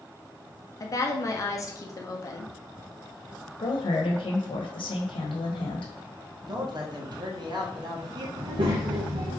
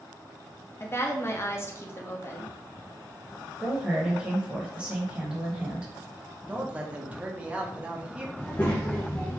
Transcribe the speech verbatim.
I batted my eyes to keep them open. Bill heard and came forth, the same candle in hand. Don't let them turn me out without hearing.